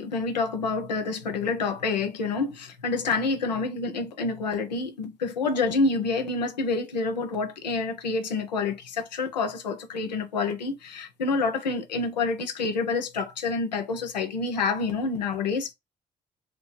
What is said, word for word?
when we talk about uh, this particular topic, you know, understanding economic ine- inequality, before judging U B I, we must be very clear about what uh, creates inequality. Structural causes also create inequality. You know, a lot of in- inequality is created by the structure and type of society we have, you know, nowadays.